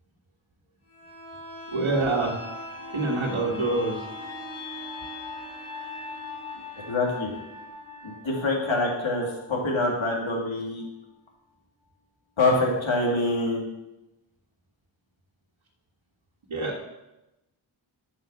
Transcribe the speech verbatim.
Well, in and out outdoors. Exactly. Different characters popping out randomly, perfect timing. Yeah.